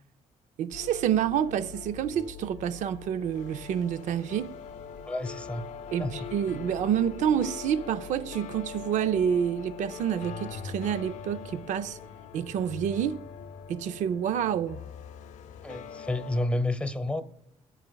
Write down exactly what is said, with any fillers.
Et tu sais, c'est marrant parce que c'est comme si tu te repassais un peu le, le film de ta vie. Ouais, c'est ça. Et puis, mais en même temps aussi, parfois, tu, quand tu vois les, les personnes avec qui tu traînais à l'époque qui passent et qui ont vieilli, et tu fais waouh! Ouais, c'est- ils ont le même effet sur moi.